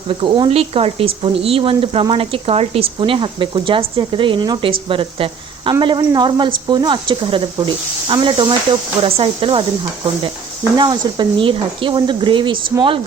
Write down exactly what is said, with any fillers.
ಹಾಕಬೇಕು. ಓನ್ಲಿ ಕಾಲು tea spoon, ಈ ಒಂದು ಪ್ರಮಾಣಕ್ಕೆ ಕಾಲು ಟೀ ಸ್ಪೂನೇ ಹಾಕಬೇಕು. ಜಾಸ್ತಿ ಹಾಕಿದರೆ ಏನೇನೋ ಟೇಸ್ಟ್ ಬರುತ್ತೆ. ಆಮೇಲೆ ಒಂದು ನಾರ್ಮಲ್ ಸ್ಪೂನು ಅಚ್ಚ ಖಾರದ ಪುಡಿ, ಆಮೇಲೆ ಟೊಮೆಟೊ ರಸ ಇತ್ತಲ್ವ ಅದನ್ನು ಹಾಕ್ಕೊಂಡೆ. ಇನ್ನೂ ಒಂದು ಸ್ವಲ್ಪ ನೀರು ಹಾಕಿ ಒಂದು ಗ್ರೇವಿ ಸ್ಮಾಲ್